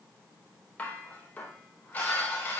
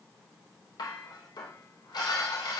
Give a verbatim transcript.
(no speech)